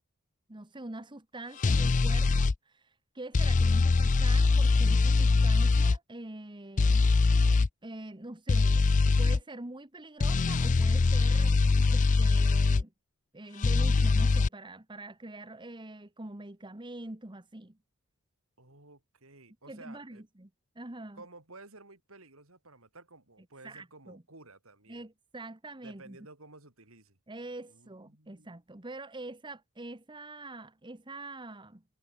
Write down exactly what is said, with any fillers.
no sé, una sustancia en el cuerpo que se la tienen que sacar porque esa sustancia, eh, eh, no sé, puede ser muy peligrosa o puede ser este, eh, benigna, no sé, para, para crear eh, como medicamentos así. Ok, o ¿Qué te sea, eh, parece? Ajá, como puede ser muy peligrosa para matar, como puede ser como exacto, cura también, exactamente. dependiendo cómo se utilice. Eso, Mm, exacto. Pero esa, esa, esa